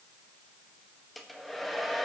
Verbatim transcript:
(no speech)